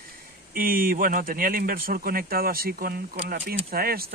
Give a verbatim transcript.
Y bueno, tenía el inversor conectado así con, con la pinza esta.